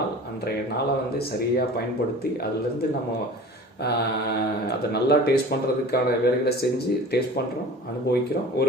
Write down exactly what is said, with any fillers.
அன்றைய நாளை வந்து சரியாக பயன்படுத்தி அதுலேருந்து நம்ம அதை நல்லா டேஸ்ட் பண்ணுறதுக்கான வேலைகளை செஞ்சு டேஸ்ட் பண்ணுறோம், அனுபவிக்கிறோம். ஒரு